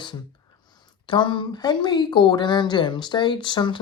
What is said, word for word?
Tom Henry Gordon and Jim stayed something